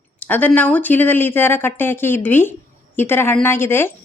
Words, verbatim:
ಅದನ್ನು ನಾವು ಚೀಲದಲ್ಲಿ ಈ ಥರ ಕಟ್ಟೆ ಹಾಕಿ ಇದ್ವಿ. ಈ ಥರ ಹಣ್ಣಾಗಿದೆ.